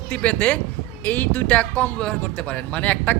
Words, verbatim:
মুক্তি পেতে এই দুইটা কম ব্যবহার করতে পারেন। মানে একটা